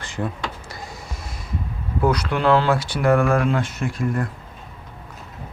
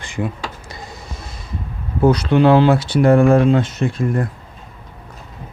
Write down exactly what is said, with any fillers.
Şu boşluğunu almak için de aralarına şu şekilde